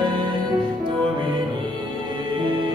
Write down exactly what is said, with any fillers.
多为你